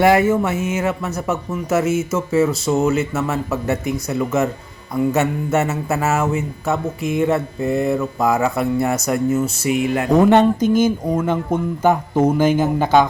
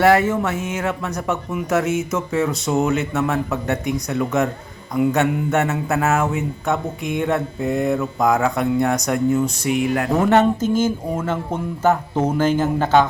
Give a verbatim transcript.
Layo, mahirap man sa pagpunta rito pero sulit naman pagdating sa lugar. Ang ganda ng tanawin, kabukiran pero para kang nasa New Zealand. Unang tingin, unang punta, tunay ngang nakaka